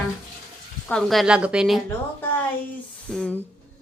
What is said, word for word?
ਕੰਮ ਕਰਨ ਲੱਗ ਪਏ ਨੇ। Hello guys. ਹੂੰ